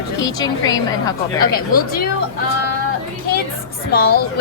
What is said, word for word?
Peach and cream and Huckleberry. Okay, we'll do uh, kids small.